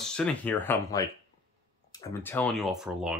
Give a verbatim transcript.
Sitting here, I'm like, I've been telling you all for a long